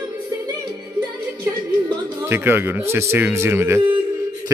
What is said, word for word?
Tekrar görün. Ses seviyemiz yirmide.